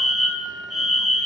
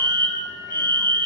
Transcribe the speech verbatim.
(no speech)